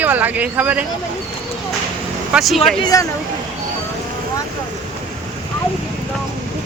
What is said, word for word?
કેવા લાગે ખબર હે પછી કઈ